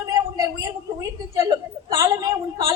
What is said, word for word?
உன்னை உயிர் உயிர்த்து செல்லும் காலமே உன் காலம்.